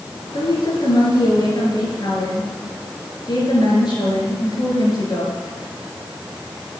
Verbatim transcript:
So he took the monkey away from the Italian, gave the man a shilling, and told him to go.